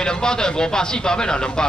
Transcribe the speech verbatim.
两包的五百四百，要两两百。